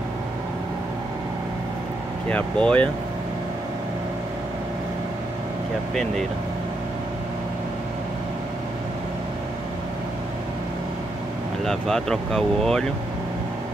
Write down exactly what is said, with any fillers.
Aqui é a boia. Aqui é a peneira. Vai lavar, trocar o óleo.